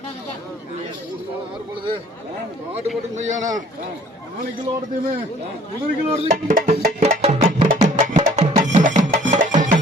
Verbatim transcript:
ஆடு மட்டும் நெய்யானா நாளைக்கு ஓடுதுமே முதல் கிலோ ஓடுது